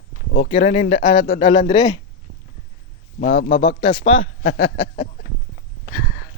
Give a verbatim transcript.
Okay rin yung ano to, Alandre? Mabaktas pa.